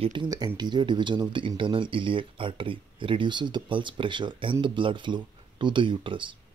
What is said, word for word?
Irrigating the anterior division of the internal iliac artery reduces the pulse pressure and the blood flow to the uterus.